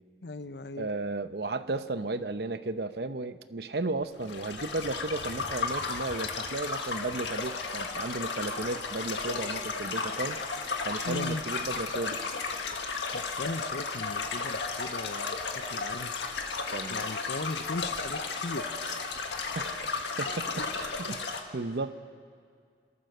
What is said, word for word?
ايوه ايوه. آه وحتى اصلا المعيد قال لنا كده فاهم، مش حلو اصلا، وهتجيب بدله سودا طب ما انت مية في المية بس هتلاقي مثلا بدله ابيك عندنا الثلاثينات بدله سودا ممكن تلبسها فاهم، فمش حلو انك تجيب بدله سودا. بس انا شايف ان البدل السوداء بشكل عام يعني فاهم بتمشي في حاجات كتير. بالظبط.